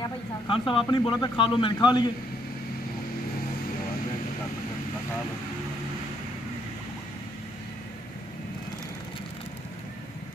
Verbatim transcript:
खान साहब आपने बोला था खा लो, मैंने खा लिए।